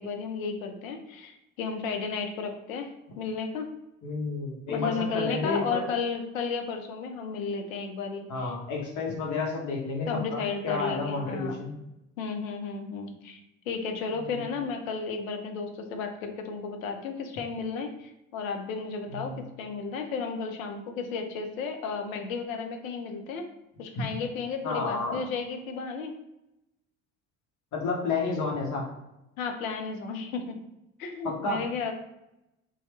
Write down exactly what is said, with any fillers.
बारी हम यही करते हैं कि हम फ्राइडे नाइट को रखते हैं मिलने का, हम्म, एक बार मतलब सब कर निकलने का, लेंगे एक और बार। कल कल या परसों में हम मिल लेते हैं एक बारी। हाँ, एक्सपेंस वगैरह सब देख लेंगे सब सबका, डिसाइड क्या कर आएगा लेंगे, हाँ। कंट्रीब्यूशन। हम्म हम्म हम्म हम्म ठीक है, चलो फिर है ना, मैं कल एक बार अपने दोस्तों से बात करके तुमको बताती हूँ किस टाइम मिलना है, और आप भी मुझे बताओ किस टाइम मिलना है, फिर हम कल शाम को किसी अच्छे से मैगडी वगैरह में कहीं मिलते हैं, कुछ खाएंगे पियेंगे, थोड़ी बात भी हो हाँ, जाएगी इसी बहाने। मतलब प्लान इज ऑन ऐसा। हाँ, प्लान इज ऑन। पक्का। मैंने क्या,